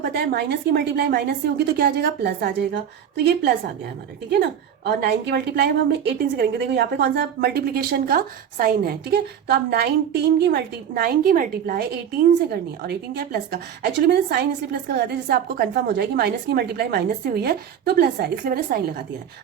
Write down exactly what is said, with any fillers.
पता है माइनस की मल्टीप्लाई माइनस से होगी तो क्या आ जाएगा, प्लस आ जाएगा, तो ये प्लस आ गया हमारा, ठीक है ना। और नाइन की मल्टीप्लाई हम एटीन से करेंगे, देखो यहाँ पे कौन सा मल्टीप्लीकेशन का साइन है, ठीक है। तो अब नाइनटीन की मल्टी नाइन की मल्टीप्लाई एटीन से करनी है, और एटीन क्या है, प्लस का। एक्चुअली मैंने साइन इसलिए प्लस का लगा दिया जैसे आपको कंफर्म हो जाए कि माइनस की मल्टीप्लाई माइनस से हुई है तो प्लस है, इसलिए मैंने साइन लगा दिया है।